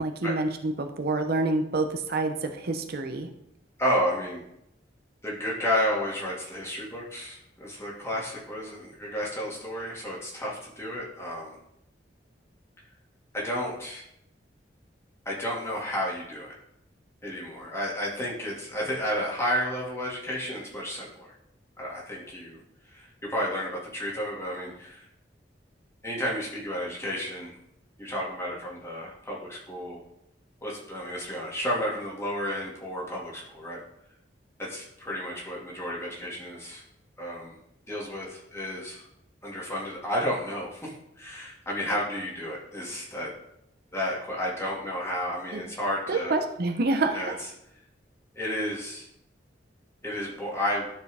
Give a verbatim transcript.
like you Right. mentioned before, learning both sides of history. Oh, I mean, the good guy always writes the history books. It's the classic, what is it? The good guys tell the story, so it's tough to do it. Um, I don't, I don't know how you do it anymore. I, I think it's, I think at a higher level of education, it's much simpler. I, I think you, you'll probably learn about the truth of it, but I mean, anytime you speak about education, you're talking about it from the public school. Let's, I mean, let's be honest, you're talking about it from the lower end, poor public school, right? That's pretty much what majority of education is, um, deals with, is underfunded. I don't know. I mean, how do you do it? Is that, that, I don't know how. I mean, it's hard Good to, question. Yeah. yeah, it's, it is, it is, bo- I